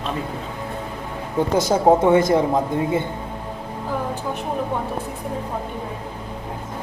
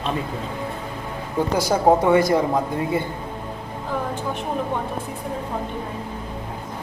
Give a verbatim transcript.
আমি করি। প্রত্যাশা কত হয়েছে আর মাধ্যমিকে? ছশো উনপঞ্চাশ, সিক্স হান্ড্রেড ফর্টি নাইন।